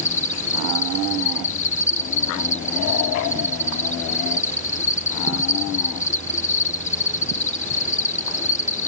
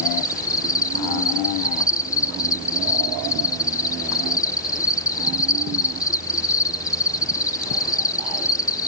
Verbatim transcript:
(no speech)